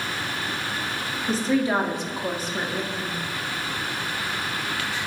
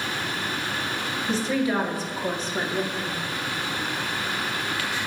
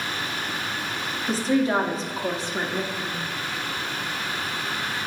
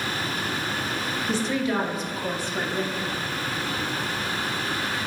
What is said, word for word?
His three daughters, of course, went with him.